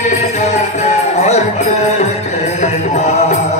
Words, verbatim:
और